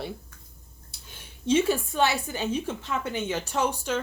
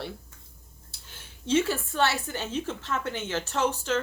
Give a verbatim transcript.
You can slice it and you can pop it in your toaster.